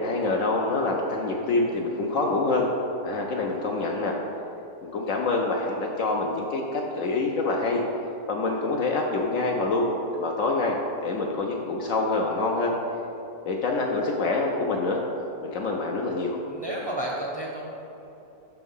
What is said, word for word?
ai ngờ đâu nó làm tăng nhịp tim thì mình cũng khó ngủ hơn. À, cái này mình công nhận nè. Mình cũng cảm ơn bạn đã cho mình những cái cách gợi ý rất là hay, và mình cũng có thể áp dụng ngay mà luôn vào tối nay để mình có giấc ngủ sâu hơn và ngon hơn, để tránh ảnh hưởng sức khỏe của mình nữa. Mình cảm ơn bạn rất là nhiều. Nếu mà bạn cần thêm